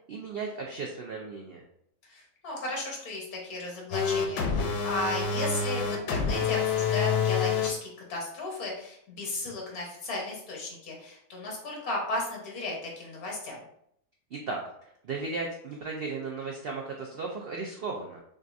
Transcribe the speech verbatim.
и менять общественное мнение. Ну, хорошо, что есть такие разоблачения. А если в интернете обсуждают геологические катастрофы без ссылок на официальные источники, то насколько опасно доверять таким новостям? Итак, доверять непроверенным новостям о катастрофах рискованно.